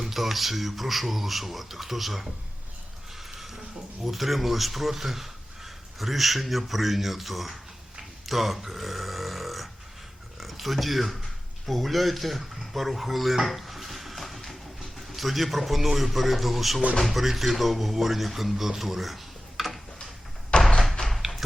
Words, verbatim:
презентацією. Прошу голосувати. Хто за? Утримались проти? Рішення прийнято. Так, е- тоді погуляйте пару хвилин. Тоді пропоную перед голосуванням перейти до обговорення кандидатури.